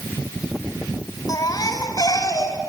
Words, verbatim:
(no speech)